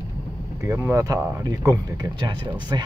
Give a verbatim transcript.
Kiếm Thợ đi cùng để kiểm tra chất lượng xe.